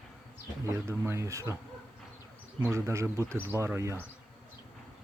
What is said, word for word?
Я думаю, що може навіть бути два роя.